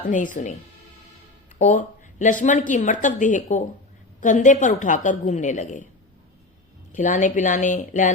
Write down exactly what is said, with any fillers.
नहीं सुनी और लक्ष्मण की मृतक देह को कंधे पर उठाकर घूमने लगे। खिलाने पिलाने